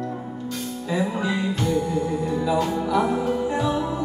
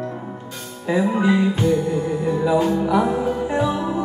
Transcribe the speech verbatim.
Em đi về lòng ai